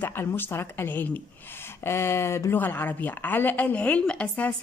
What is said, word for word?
المشترك العلمي باللغة العربية. على العلم أساس